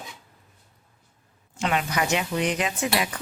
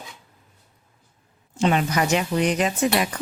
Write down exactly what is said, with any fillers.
আমার ভাজা হয়ে গেছে, দেখো।